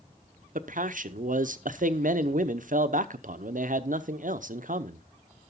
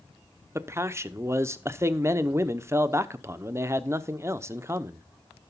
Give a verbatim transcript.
But passion was a thing men and women fell back upon when they had nothing else in common.